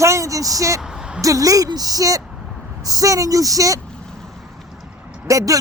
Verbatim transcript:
changing shit, deleting shit, sending you shit that do